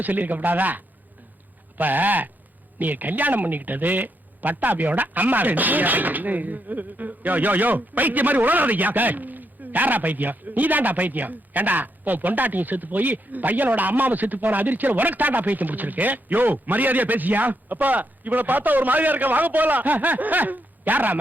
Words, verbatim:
சொல்லியிருக்க கூடாதா? அப்ப நீ கல்யாணம் பண்ணிக்கிட்டது பட்டாபியோட அம்மா. யோ யோ யோ பைத்தியம் மாதிரி உளறாதீங்க. யாரா பைத்தியம்? நீ தாண்டா பைத்தியம். ஏண்டா உன் பொண்டாட்டியும் செத்து போய் பையனோட அம்மாவை செத்து போன அதிர்ச்சியில் உனக்கு தாண்டா பைத்தியம் பிடிச்சிருக்கு. யோ மரியாதையா பேசியா? அப்பா இவனை பார்த்தா ஒரு மாதிரியா இருக்க, வாங்க போலாம். யாரா